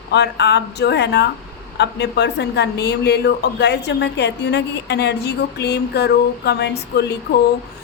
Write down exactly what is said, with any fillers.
और आप जो है ना अपने पर्सन का नेम ले लो। और गाइस जब मैं कहती हूँ ना कि एनर्जी को क्लेम करो, कमेंट्स को लिखो,